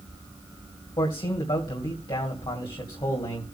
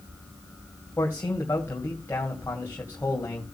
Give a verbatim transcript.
for it seemed about to leap down upon the ship's whole length.